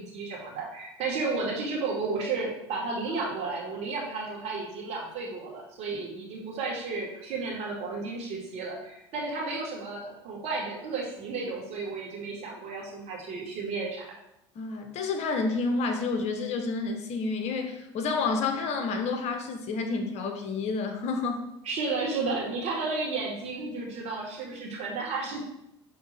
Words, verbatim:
鸡什么的。但是我的这只狗狗，我是把它领养过来的。我领养它的时候，它已经两岁多了，所以已经不算是训练它的黄金时期了。但是它没有什么很坏的恶习那种，所以我也就没想过要送它去训练啥。啊，但是它能听话，其实我觉得这就真的很幸运，因为我在网上看到了蛮多哈士奇，还挺调皮的。是的，是的，你看它那个眼睛就知道是不是纯的哈士奇。